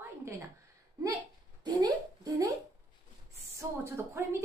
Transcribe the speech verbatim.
いみたいなね。でねでねそうちょっとこれ見て